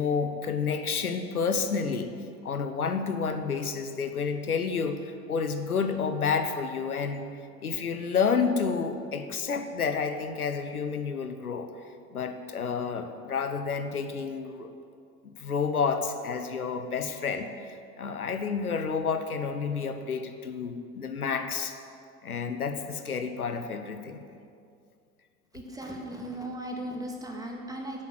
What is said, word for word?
more connection personally on a one to one basis. They're going to tell you what is good or bad for you. And if you learn to accept that, I think as a human you will grow. But uh, rather than taking robots as your best friend, uh, I think a robot can only be updated to the max. And that's the scary part of everything. Exactly, you know, I do understand, and I